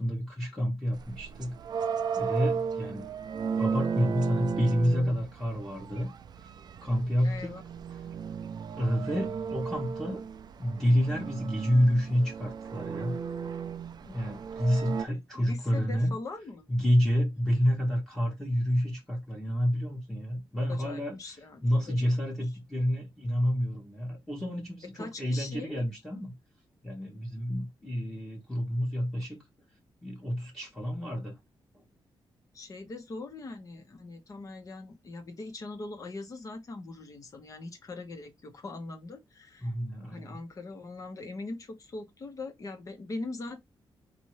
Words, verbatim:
Bunda bir kış kampı yapmıştık. Bir de yani abartmıyorum sana, belimize kadar kar vardı. Kamp yaptık. Ee, ve o kampta deliler bizi gece yürüyüşüne çıkarttılar ya. Yani lise ta- Lisede çocuklarını falan mı? gece beline kadar karda yürüyüşe çıkarttılar. İnanabiliyor musun ya? Ben hala Acayipmiş ya. Çok nasıl cesaret acayipmiş. ettiklerine inanamıyorum ya. O zaman için bize E çok kaç eğlenceli kişi? gelmişti ama yani bizim e, grubumuz yaklaşık e, otuz kişi falan vardı. Şeyde zor yani, hani tam ergen ya, bir de İç Anadolu ayazı zaten vurur insanı, yani hiç kara gerek yok o anlamda. Aynen Hani aynen. Ankara o anlamda eminim çok soğuktur da, ya be- benim zaten